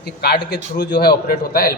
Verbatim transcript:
Card के through जो है ऑपरेट होता है।